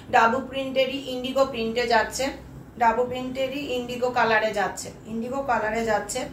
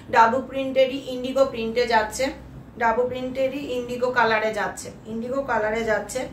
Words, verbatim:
Dabu প্রিন্টেরই Indigo প্রিন্টে যাচ্ছে, dabu প্রিন্টেরই Indigo কালারে যাচ্ছে, ইন্ডিগো কালারে যাচ্ছে।